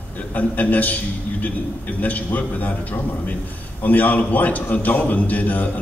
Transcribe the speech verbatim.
unless you, you didn't, unless you work without a drummer. I mean, on the Isle of Wight, uh, Donovan did a,